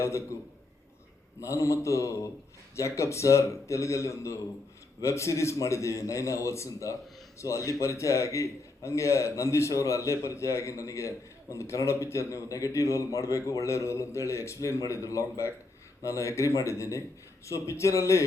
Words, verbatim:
ಯಾವುದಕ್ಕೂ ನಾನು ಮತ್ತು ಜಾಕಬ್ ಸರ್ ತೆಲುಗಲ್ಲಿ ಒಂದು ವೆಬ್ ಸೀರೀಸ್ ಮಾಡಿದ್ದೀವಿ ನೈನ್ ಅವರ್ಸ್ ಅಂತ. ಸೊ ಅಲ್ಲಿ ಪರಿಚಯ ಆಗಿ ಹಾಗೆ ನಂದೀಶ್ ಅವರು ಅಲ್ಲೇ ಪರಿಚಯ ಆಗಿ ನನಗೆ ಒಂದು ಕನ್ನಡ ಪಿಕ್ಚರ್ ನೀವು ನೆಗೆಟಿವ್ ರೋಲ್ ಮಾಡಬೇಕು ಒಳ್ಳೆ ರೋಲ್ ಅಂತೇಳಿ ಎಕ್ಸ್ಪ್ಲೇನ್ ಮಾಡಿದ್ರು ಲಾಂಗ್ ಬ್ಯಾಕ್. ನಾನು ಅಗ್ರಿ ಮಾಡಿದ್ದೀನಿ. ಸೊ ಪಿಕ್ಚರಲ್ಲಿ